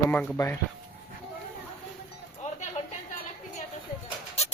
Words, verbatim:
माग बाहेर